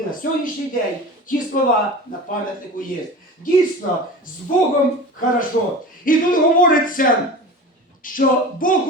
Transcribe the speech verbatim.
На сьогоднішній день ті слова на пам'ятнику є. Дійсно, з Богом хорошо. І тут говориться, що Бог